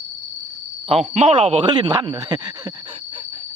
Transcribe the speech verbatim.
เอาเมาเราบ่คือลิ้นพันเลย